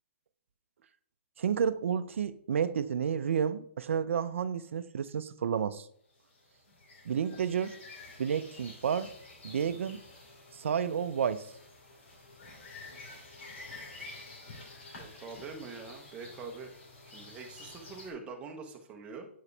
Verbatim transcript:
Tinkered Ultimate yeteneği Realm aşağıdakilerden hangisinin süresini sıfırlamaz? Blink Dagger, Blinking Bar, Dagon, Sign of Vice. K B mi ya? B K B. Hex'i sıfırlıyor. Dagon'u da sıfırlıyor.